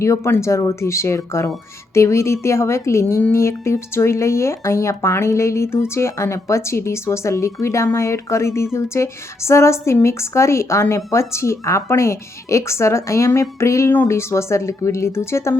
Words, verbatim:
Video પણ જરૂરથી share કરો। તેવી રીતે હવે ક્લિનિંગની એક ટિપ્સ જોઈ લઈએ। અહીંયા પાણી લઈ લીધું છે અને પછી ડિશવોશર લિક્વિડ આમાં એડ કરી દીધું છે। સરસથી મિક્સ કરી અને પછી આપણે એક સરસ અહીંયા મેં પ્રિલનું ડિશવોશર લિક્વિડ લીધું છે। તમે